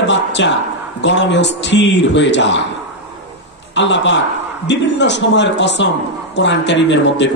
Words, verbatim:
বাচ্চা গরমে স্থির হয়ে যায়। আল্লাহ পাক বিভিন্ন সময়ের কসম কোরআন কারীমের মধ্যে